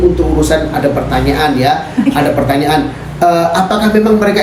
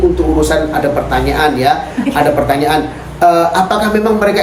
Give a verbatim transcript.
Untuk urusan ada pertanyaan ya, ada pertanyaan, uh, apakah memang mereka